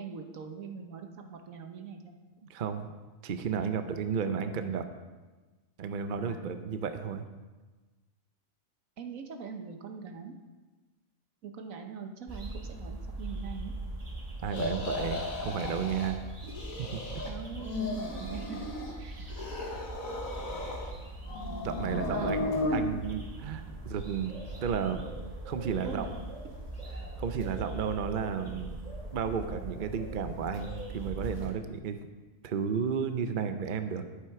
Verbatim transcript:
Buổi tối mình mới nói được giọng ngọt ngào như này đâu. Không, chỉ khi nào anh gặp được cái người mà anh cần gặp anh mới nói được như vậy thôi. Em nghĩ chắc phải là người con gái. Người con gái nào chắc là anh cũng sẽ nói giọng như thế này. Ai bảo em vậy, không phải đâu nha. Giọng này là giọng anh anh rồi, tức là không chỉ là giọng không chỉ là giọng đâu, nó là bao gồm cả những cái tình cảm của anh thì mới có thể nói được những cái thứ như thế này với em được.